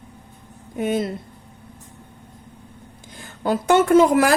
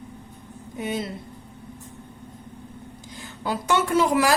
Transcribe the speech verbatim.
Une. En temps que normal,